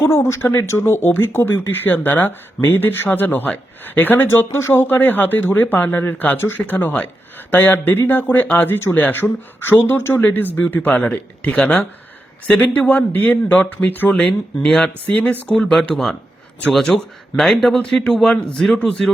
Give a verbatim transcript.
কোনো অনুষ্ঠানের জন্য অভিজ্ঞ বিউটিশিয়ান দ্বারা মেয়েদের সাজানো হয়। এখানে যত্ন সহকারে হাতে ধরে পার্লারের কাজও শেখানো হয়। তাই আর দেরি না করে আজই চলে আসুন সৌন্দর্য লেডিস বিউটি পার্লারে। ঠিকানা সেভেন্টি ওয়ান ডিএন ডট মিত্র lane near CMS school Bardhaman. যোগাযোগ nine three three two one zero two zero